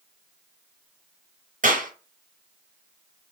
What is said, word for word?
(no speech)